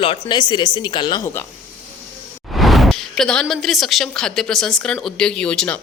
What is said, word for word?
Plot नए सिरे से निकालना होगा। प्रधानमंत्री सक्षम खाद्य प्रसंस्करण उद्योग योजना